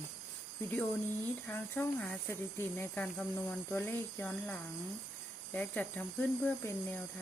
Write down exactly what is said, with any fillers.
วิดีโอนี้ทางช่องหาสถิติในการคำนวณตัวเลขย้อนหลังและจัดทำขึ้นเพื่อเป็นแนวทาง